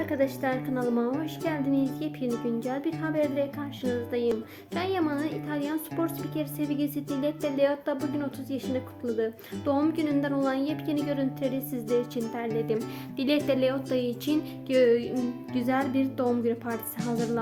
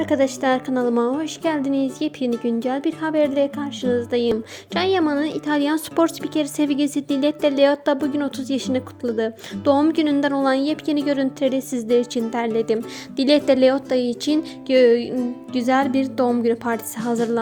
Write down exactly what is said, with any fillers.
Arkadaşlar kanalıma hoş geldiniz. Yepyeni güncel bir haberle karşınızdayım. Can Yaman'ın İtalyan spor spikeri sevgilisi Diletta Leotta bugün otuz yaşını kutladı. Doğum gününden olan yepyeni görüntüleri sizler için derledim. Diletta Leotta için güzel bir doğum günü partisi hazırlandı.